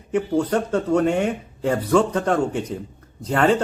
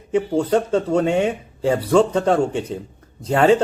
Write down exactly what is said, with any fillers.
એ પોષક તત્વોને એબ્ઝોર્બ થતા રોકે છે. જ્યારે